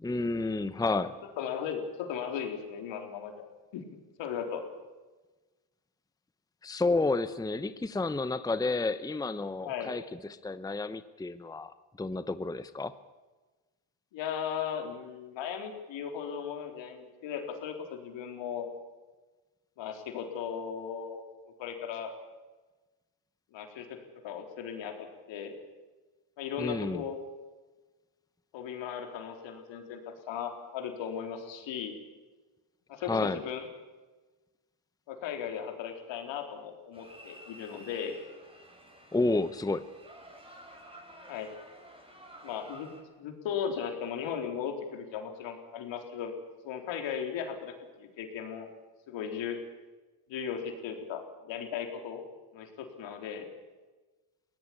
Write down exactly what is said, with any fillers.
うーん、はちょっとまずい、ちょっとまずいですね、今のままじゃ。それだと。い。そうですね。リキさんの中で今のはい。解決したい悩みっていうのはどんなところですか？いやー、うん悩みっていうほどのものじゃないんですけど、やっぱそれこそ自分も、まあ仕事をこれから、まあ就職とかをするにあたって、まあ、いろうんなとん。こ飛び回る可能性も全然たくさんあると思いますし、まあ、それこそはい。自分は海外で働きたいなとも思っているので、おお、すごい。はい。まあ、ずずっとじゃなくても日本に戻ってくる気はもちろんありますけど、その海外で働くっていう経験もすごい重、重要視してるというか、やりたいことの一つなので、